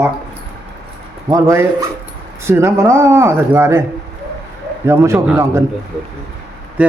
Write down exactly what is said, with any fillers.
งอนไว้ซื้อน้ำปะเนาะสักทีว่าเด้เดี๋ยวมาโชคพี่น้องกัน